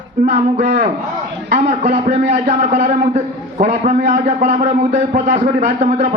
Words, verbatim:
মামু গো আমার কলা প্রেমী আজ আমার কলারে মুগ্ধ কলা প্রেমী আজ কলামরে মুগ্ধ পঞ্চাশ কোটি ভারত মুদ্রা